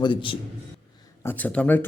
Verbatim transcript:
দিচ্ছি। আচ্ছা, তো আমরা একটু